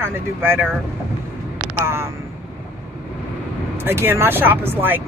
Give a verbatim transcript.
trying to do better. Um, again, my shop is like